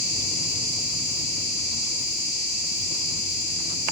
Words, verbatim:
(no speech)